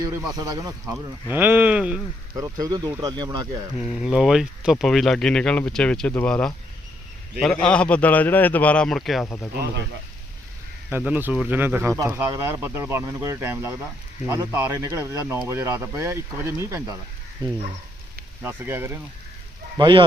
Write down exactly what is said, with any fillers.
ਉਰੇ ਮਾਸੜ ਆ ਕੇ ਉਹਨਾਂ ਸਾਂਭ ਲੈਣਾ। ਹਾਂ ਫਿਰ ਉੱਥੇ ਉਹਦੀਆਂ ਦੋ ਟਰਾਲੀਆਂ ਬਣਾ ਕੇ ਆਇਆ। ਲਓ ਬਾਈ ਧੁੱਪ ਵੀ ਲੱਗ ਗਈ ਨਿਕਲਣ ਵਿੱਚੇ ਵਿੱਚ ਦੁਬਾਰਾ, ਪਰ ਆਹ ਬੱਦਲ ਆ ਜਿਹੜਾ ਇਹ ਦੁਬਾਰਾ ਮੁੜ ਕੇ ਆ ਸਕਦਾ ਘੁੰਮ ਕੇ। ਇੱਧਰ ਨੂੰ ਸੂਰਜ ਨੇ ਦਿਖਾਤਾ ਬਣ ਸਕਦਾ ਯਾਰ, ਬੱਦਲ ਬਣਨ ਨੂੰ ਕੋਈ ਟਾਈਮ ਲੱਗਦਾ। ਕੱਲ ਤਾਰੇ ਨਿਕਲੇ ਜਾਂ ਨੌ ਵਜੇ ਰਾਤ ਪਏ ਆ, ਇੱਕ ਵਜੇ ਮੀਂਹ ਪੈਂਦਾ ਦਾ। ਹੂੰ ਦੱਸ ਗਿਆ ਕਰੇ ਇਹਨੂੰ ਬਾਈ।